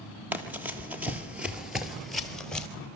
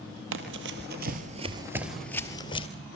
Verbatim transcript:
(no speech)